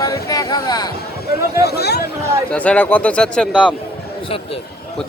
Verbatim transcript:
চাচারা কত চাচ্ছেন দাম? পঁচাত্তর।